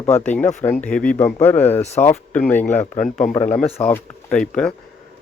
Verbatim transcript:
பார்த்தீங்கன்னா front heavy bumper, சாஃப்ட்னு வைங்களேன். Front bumper எல்லாமே சாஃப்ட் டைப்பு.